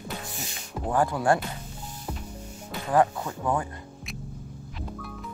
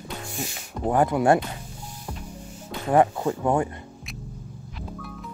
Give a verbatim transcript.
We'll add one then for that quick bite.